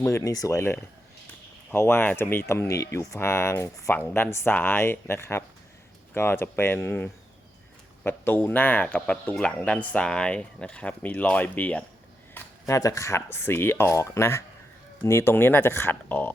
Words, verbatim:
มืดนี่สวยเลยเพราะว่าจะมีตำหนิอยู่ทางฝั่งด้านซ้ายนะครับก็จะเป็นประตูหน้ากับประตูหลังด้านซ้ายนะครับมีรอยเบียดน่าจะขัดสีออกนะนี่ตรงนี้น่าจะขัดออก